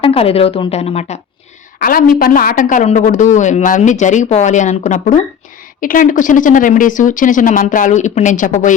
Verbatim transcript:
ఆటంకాలు ఎదురవుతూ ఉంటాయి అన్నమాట. అలా మీ పనులు ఆటంకాలు ఉండకూడదు, అన్నీ జరిగిపోవాలి అని అనుకున్నప్పుడు ఇట్లాంటి చిన్న చిన్న రెమెడీస్, చిన్న చిన్న మంత్రాలు ఇప్పుడు నేను చెప్పబోయే